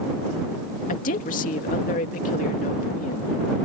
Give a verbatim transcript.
I did receive a very peculiar note from you.